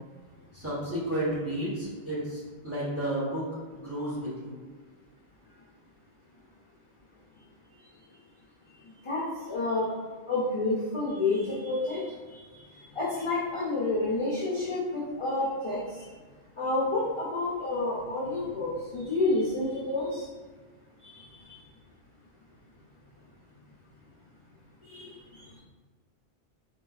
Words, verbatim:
Subsequent reads, it's like the book grows with you. That's uh, a beautiful way to put it. It's like a relationship with a text. Uh, what about uh, audiobooks? Do you listen to those?